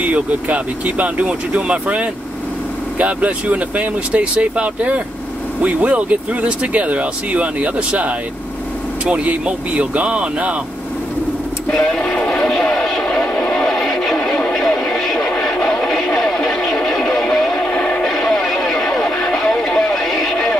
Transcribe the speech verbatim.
Deal, good copy. Keep on doing what you're doing, my friend. God bless you and the family. Stay safe out there. We will get through this together. I'll see you on the other side. twenty-eight Mobile gone now.